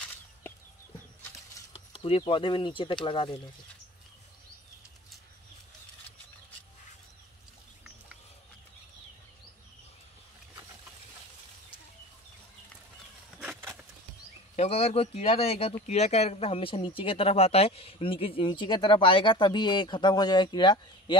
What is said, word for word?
पूरे पौधे में नीचे तक लगा देना है। क्योंकि अगर कोई कीड़ा रहेगा तो कीड़ा क्या करता है, हमेशा नीचे की तरफ आता है, नीचे की तरफ आएगा तभी ये खत्म हो जाएगा कीड़ा।